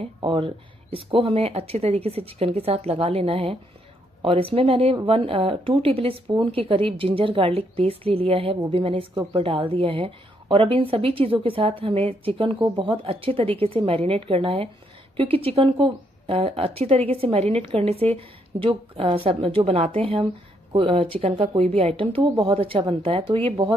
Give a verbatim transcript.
और इसको हमें अच्छे तरीके से चिकन के साथ लगा लेना है। और इसमें मैंने वन टू टेबल स्पून के करीब जिंजर गार्लिक पेस्ट ले लिया है, वो भी मैंने इसके ऊपर डाल दिया है। और अब इन सभी चीज़ों के साथ हमें चिकन को बहुत अच्छे तरीके से मैरिनेट करना है, क्योंकि चिकन को अच्छी तरीके से मैरिनेट करने से जो सब जो बनाते हैं हम चिकन का कोई भी आइटम तो वो बहुत अच्छा बनता है। तो ये बहुत